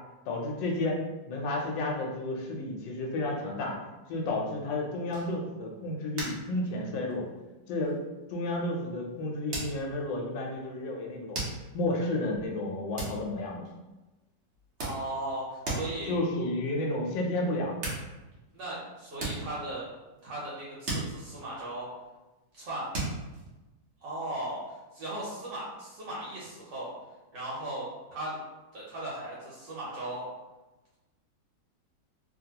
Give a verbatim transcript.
导致这些门阀世家的这个势力其实非常强大，就导致它的中央政府的控制力空前衰弱。这中央政府的控制力空前衰弱，一般就是认为那种末世的那种王朝的模样。哦，所以就属于那种先天不良。那所以他的他的那个次子司马昭篡，哦，然后司马司马懿死后，然后他的他的孩子司马昭